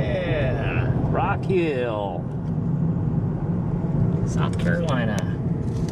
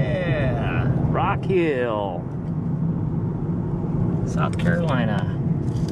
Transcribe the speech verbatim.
Yeah, Rock Hill, South Carolina.